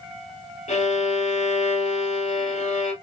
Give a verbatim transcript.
(no speech)